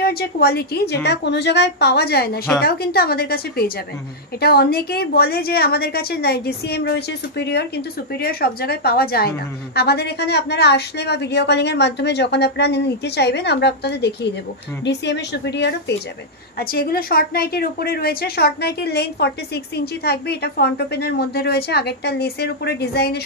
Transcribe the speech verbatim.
যে কোয়ালিটি যেটা কোনো জায়গায় পাওয়া যায় না সেটাও কিন্তু আমাদের কাছে পেয়ে যাবেন। এটা অনেকেই বলে যে আমাদের কাছে ডিসিএম রয়েছে সুপিরিয়র, কিন্তু সুপিরিয়র সব জায়গায় পাওয়া যায় না। আমাদের এখানে আপনারা আসলে বা ভিডিও কলিং এর মাধ্যমে যখন আপনারা নিতে চাইবেন আমরা আপনাদের দেখিয়ে দেবো, ডিসিএম এর সুপিরিয়রও পেয়ে যাবেন। আচ্ছা, এগুলো শর্ট নাইটের উপরে রয়েছে। Short নাইটের length forty six inch থাকবে। এটা ফ্রন্ট ওপেনের মধ্যে রয়েছে। আগেরটা লেসের উপরে ডিজাইনের